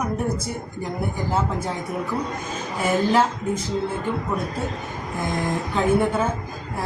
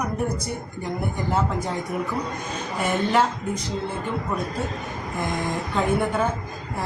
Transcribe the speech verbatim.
fund വെച്ച് ഞങ്ങൾ എല്ലാ പഞ്ചായത്തുകൾക്കും എല്ലാ ഡിവിഷനുകളിലേക്കും കൊടുത്ത് കഴിയുന്നത്ര